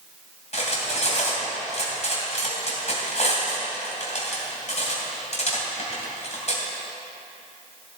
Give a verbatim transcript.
(no speech)